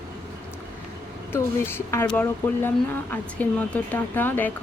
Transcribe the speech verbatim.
তো বেশি আর বড় করলাম না, আজকের মতো টাটা। দেখো